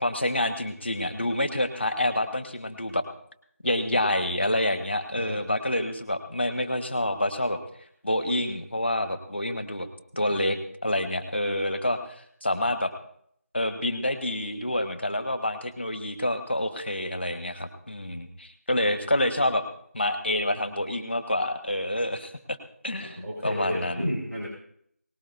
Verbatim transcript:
ความใช้งานจริงๆอ่ะดูไม่เทิดทะแอร์บัสบางทีมันดูแบบใหญ่ๆอะไรอย่างเงี้ยเออบัสก็เลยรู้สึกแบบไม่ไม่ค่อยชอบบัสชอบแบบโบอิงเพราะว่าแบบโบอิงมันดูแบบตัวเล็กอะไรเงี้ยเออแล้วก็สามารถแบบเออบินได้ดีด้วยเหมือนกันแล้วก็บางเทคโนโลยีก็ก็โอเคอะไรอย่างเงี้ยครับอืมก็เลยก็เลยชอบแบบมาเอนมาทางโบอิงมากกว่าเออ โอ ประเคมาณนั้น ไม่เป็นไร